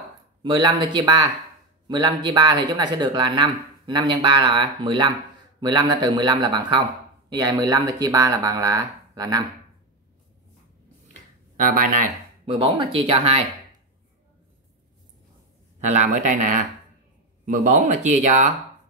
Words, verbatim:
mười lăm ta chia ba, mười lăm chia ba thì chúng ta sẽ được là năm, năm nhân ba là mười lăm, mười lăm ta trừ mười lăm là bằng không. Như vậy mười lăm ta chia ba là bằng là là năm. Rồi bài này mười bốn ta chia cho hai. Là làm ở đây nè. mười bốn là chia cho